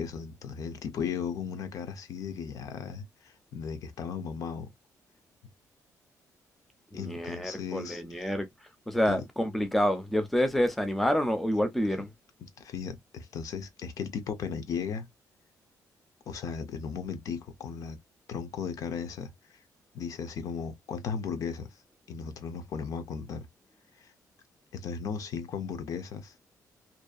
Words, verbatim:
eso. Entonces el tipo llegó con una cara así de que ya, de que estaba mamado. Miércoles, Entonces, miércoles. O sea, eh, complicado. ¿Ya ustedes se desanimaron o, o igual pidieron? fíjate, entonces es que el tipo apenas llega, o sea, en un momentico, con la tronco de cara esa, dice así como, ¿cuántas hamburguesas? Y nosotros nos ponemos a contar. Entonces, no, cinco hamburguesas,